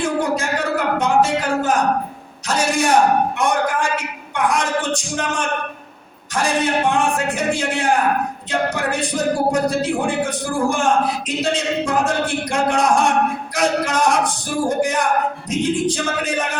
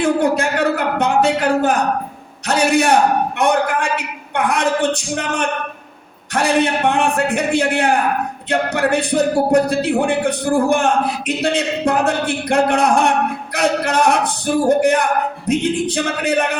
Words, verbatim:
उनको क्या करूंगा, बातें करूंगा। हालेलुया। और कहा कि पहाड़ को छूना मत। हालेलुया। बाड़ा से घेर दिया गया। जब परमेश्वर को उपस्थिति होने को शुरू हुआ, इतने बादल की कड़कड़ाहट कड़कड़ाहट शुरू हो गया, बिजली चमकने लगा।